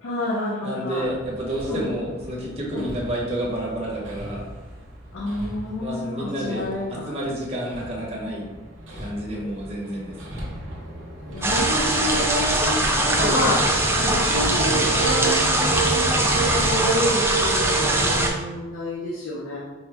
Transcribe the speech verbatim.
はいはいなんで、はいはい。やっぱどうしてうん。も、その結局みんなバイトがバラバラだから、まあ、そのみああ、んなでじゃああれ集まか。る時間なかなかないって感じでもう全然ですね。まあ、それは、それはそれでしんどいですよね。